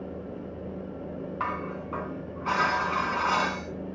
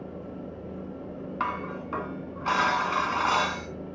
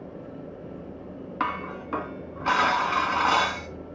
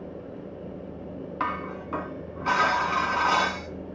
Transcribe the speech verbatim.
(no speech)